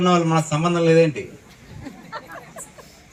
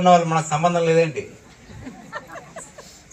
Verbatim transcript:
వాళ్ళు మనకు సంబంధం లేదేంటి?